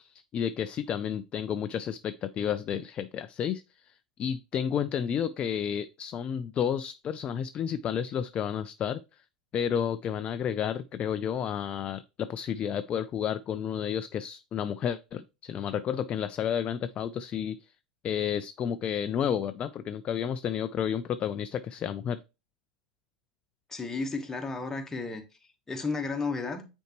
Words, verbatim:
y de que sí, también tengo muchas expectativas del G T A seis. Y tengo entendido que son dos personajes principales los que van a estar, pero que van a agregar, creo yo, a la posibilidad de poder jugar con uno de ellos que es una mujer. Si no mal recuerdo, que en la saga de Grand Theft Auto sí es como que nuevo, ¿verdad? Porque nunca habíamos tenido, creo yo, un protagonista que sea mujer. Sí, sí, claro, ahora que es una gran novedad.